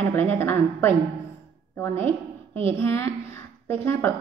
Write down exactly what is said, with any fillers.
là phải nhận tập ăn bình còn đấy thì tha tây khác